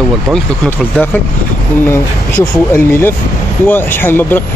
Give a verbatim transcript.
هو البنك. دوك ندخل لداخل ونشوفوا الملف وشحال المبلغ